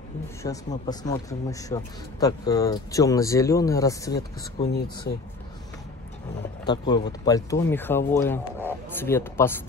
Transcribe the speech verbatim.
Сейчас мы посмотрим еще. Так, темно-зеленая расцветка с куницей. Такое вот пальто меховое, цвет пастель.